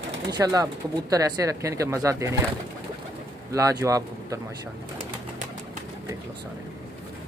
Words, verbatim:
इंशाल्लाह कबूतर ऐसे रखें कि मज़ा देने आए। लाजवाब कबूतर माशाल्लाह, देख लो सारे।